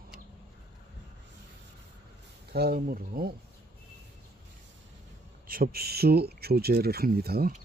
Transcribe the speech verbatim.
다음으로 접수 조제를 합니다.